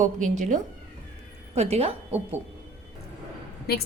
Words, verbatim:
పోపు గింజలు, కొద్దిగా ఉప్పు. నెక్స్ట్